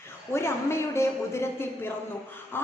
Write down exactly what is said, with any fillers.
ഒരമ്മയുടെ ഉദരത്തിൽ പിറന്നു. ആ